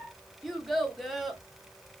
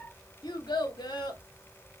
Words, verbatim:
You go, girl.